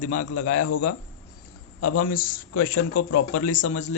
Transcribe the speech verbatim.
दिमाग लगाया होगा। अब हम इस क्वेश्चन को प्रॉपरली समझ ले।